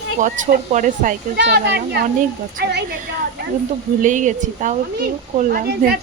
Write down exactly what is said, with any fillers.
বছর পরে সাইকেল চালালাম, অনেক বছর কিন্তু ভুলেই গেছি, তাও একটু করলাম।